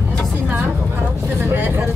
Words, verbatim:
As jy na op de